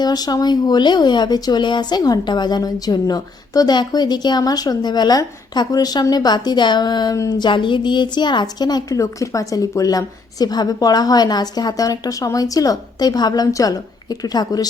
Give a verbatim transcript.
দেওয়ার সময় হলে ওইভাবে চলে আসে ঘন্টা বাজানোর জন্য। তো দেখো এদিকে আমার সন্ধেবেলার ঠাকুরের সামনে বাতি জ্বালিয়ে দিয়েছি। আর আজকে না একটু লক্ষ্মীর পাঁচালি পড়লাম, সেভাবে পড়া হয় না, আজকে হাতে অনেকটা সময় ছিল, তাই ভাবলাম চলো একটু ঠাকুরের